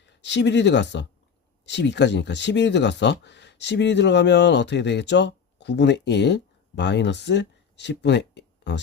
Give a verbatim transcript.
십일이 들어갔어. 십이까지니까 십일이 들어갔어. 십일이 들어가면 어떻게 되겠죠? 구분의 일 마이너스 십분의 일